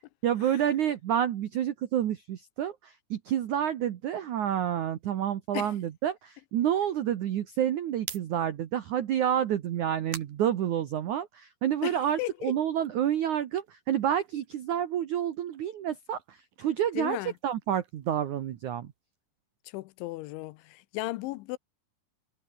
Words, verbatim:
Ya böyle hani ben bir çocukla tanışmıştım. İkizler dedi. Ha tamam falan dedim. Ne oldu dedi. Yükselenim de ikizler dedi. Hadi ya dedim yani hani double o zaman. Hani böyle artık ona olan ön yargım hani belki ikizler burcu olduğunu bilmesem çocuğa Değil mi? gerçekten farklı davranacağım. Çok doğru. Yani bu